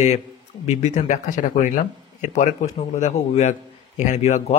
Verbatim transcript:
বিবৃতি ব্যাখ্যা সেটা করে নিলাম। এর পরের প্রশ্নগুলো দেখো, বিভাগ এখানে বিভাগ গ